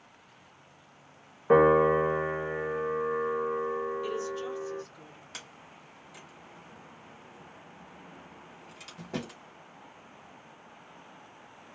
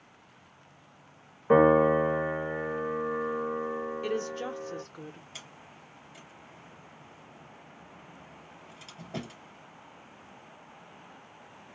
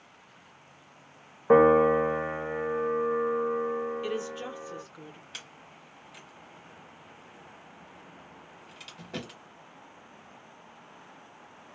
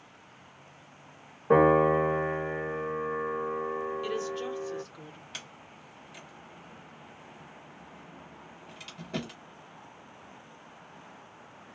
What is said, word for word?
It is just as good.